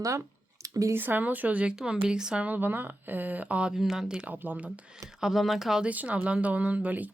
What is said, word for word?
da bilgisayarmalı çözecektim ama bilgisayarmalı bana e, abimden değil ablamdan. Ablamdan kaldığı için ablam da onun böyle ilk